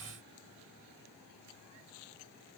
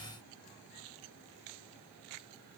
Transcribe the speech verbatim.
(no speech)